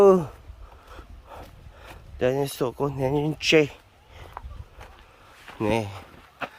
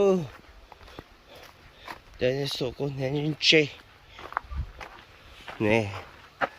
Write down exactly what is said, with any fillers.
Денис Сокол, не J. Не.